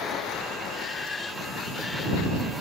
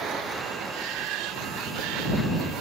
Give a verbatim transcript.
(no speech)